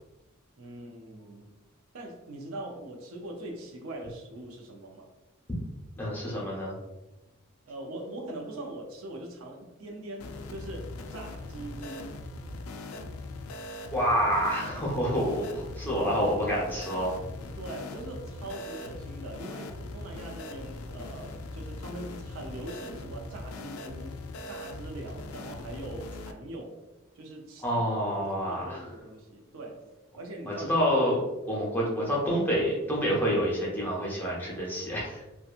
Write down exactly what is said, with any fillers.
嗯，但你知道我吃过最奇怪的食物是什么吗？嗯，是什么呢？呃，我我可能不算我吃，我就尝一点点，就是炸鸡丁。哇，是我的话我不敢吃哦。对，就是超级恶心的，因为东南亚这边，呃，就是他们很流行什么炸鸡丁、炸知了，然后还有蚕蛹，就是吃各种这一哦，类的东西。对，而且你知道，我知道，我我我知道东北东北会有一些地方会喜欢吃这些。